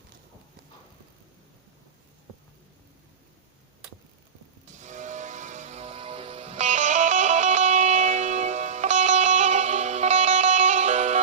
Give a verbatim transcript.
(no speech)